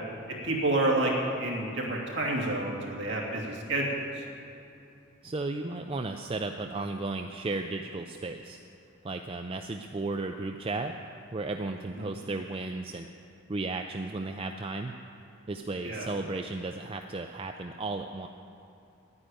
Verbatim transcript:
if people are like in different time zones or they have busy schedules. So you might want to set up an ongoing shared digital space, like a message board or group chat, where everyone can post their wins and reactions when they have time. This way, Yeah. celebration doesn't have to happen all at once.